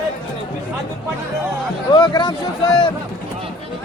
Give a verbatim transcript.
ओ ग्रामसेवक साहेब